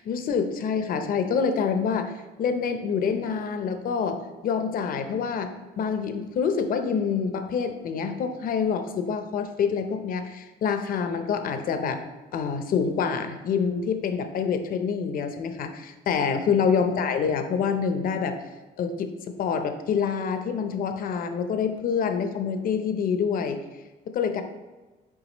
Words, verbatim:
รู้สึก ใช่ค่ะ ใช่ ก็เลยกลายเป็นว่า เล่นได้ อยู่ได้นาน แล้วก็ยอมจ่าย เพราะว่าบางยิม คือรู้สึกว่ายิมประเภทอย่างเงี้ย พวก HYROX หรือว่า CrossFit อะไรพวกเนี้ย ราคามันก็อาจจะแบบ เอ่อ สูงกว่ายิมที่เป็นแบบไปเวตเทรนนิงอย่างเดียว ใช่ไหมคะ แต่คือเรายอมจ่ายเลยอะ เพราะว่า หนึ่ง ได้แบบ เอ่อ กิจ สปอร์ตแบบกีฬาที่มันเฉพาะทาง แล้วก็ได้เพื่อน ได้ คอมมิวนิตี ที่ดีด้วย แล้วก็เลยกลาย